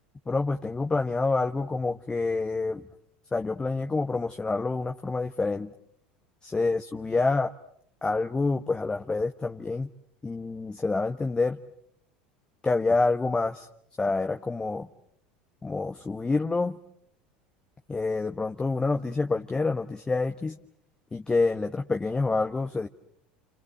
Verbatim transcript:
Bro, pues tengo planeado algo como que, o sea, yo planeé como promocionarlo de una forma diferente. Se subía algo pues a las redes también y se daba a entender que había algo más. O sea, era como, como subirlo, eh, de pronto una noticia cualquiera, noticia X, y que en letras pequeñas o algo se